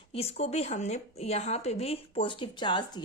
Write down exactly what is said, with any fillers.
इसको भी हमने यहाँ पे भी पॉजिटिव चार्ज दिया।